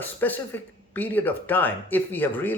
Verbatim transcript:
specific period of time, if we have really